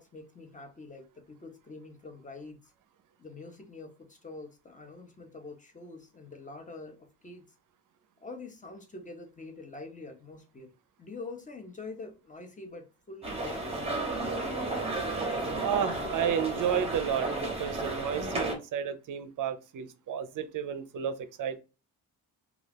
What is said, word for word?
makes me happy, like the people screaming from rides, the music near food stalls, the announcements about shows, and the laughter of kids. All these sounds together create a lively atmosphere. Do you also enjoy the noisy but fully lively environments? Ah, I enjoyed a lot because the noise inside a theme park feels positive and full of excitement.